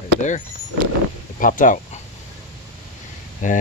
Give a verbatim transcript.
Right there, it popped out.